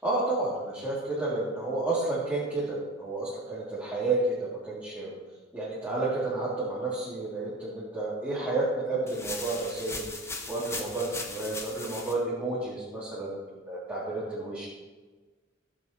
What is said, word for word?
آه طبعًا، أنا شايف كده لإن هو أصلًا كان كده، هو أصلًا كانت الحياة كده ما كانش يعني تعالَ كده أنا قعدت مع نفسي لقيت إن أنت إيه حياتنا قبل موضوع الرسايل وقبل موضوع الفيديوهات وقبل موضوع الemojis مثلًا ال تعبيرات الوِش.